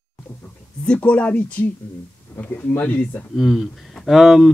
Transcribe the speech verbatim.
zikola biki? Okay, maliriza. Mm. Um